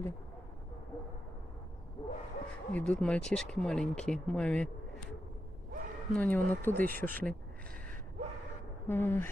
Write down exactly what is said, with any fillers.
Идут мальчишки маленькие, маме. Но они вон оттуда еще шли.